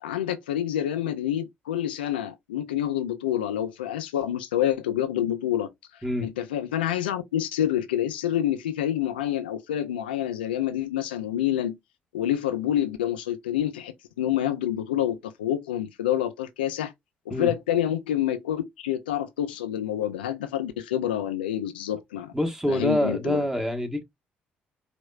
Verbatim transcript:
عندك فريق زي ريال مدريد كل سنه ممكن ياخد البطوله، لو في اسوأ مستوياته بياخد البطوله. امم انت فاهم؟ فانا عايز اعرف ايه السر في كده، ايه السر ان في فريق معين او فرق معينه زي ريال مدريد مثلا وميلان وليفربول يبقى مسيطرين في حته ان هم ياخدوا البطوله وتفوقهم في دوري ابطال كاسح، امم وفرق تانيه ممكن ما يكونش تعرف توصل للموضوع ده. هل ده فرق خبره ولا ايه بالظبط؟ مع بص، هو فهمني ده كده. ده يعني دي